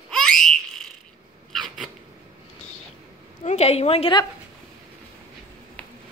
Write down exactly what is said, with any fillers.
Okay, you want to get up?